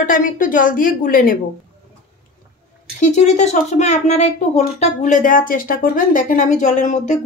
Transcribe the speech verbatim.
ওটা আমি একটু জল দিয়ে গুলে নেব। খিচুড়িতে সবসময় আপনারা একটু হলুদটা গুলে দেওয়ার চেষ্টা করবেন। দেখেন আমি জলের মধ্যে